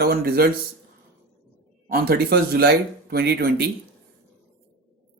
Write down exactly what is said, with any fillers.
one results on thirty-first July twenty twenty.